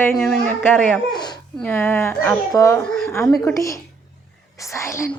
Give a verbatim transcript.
കഴിഞ്ഞ് നിങ്ങൾക്കറിയാം. അപ്പോൾ അമ്മിക്കുട്ടി സൈലൻറ്റ്